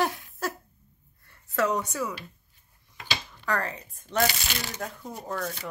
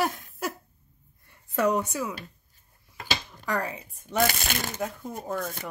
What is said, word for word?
so soon. All right, let's do the Who Oracle.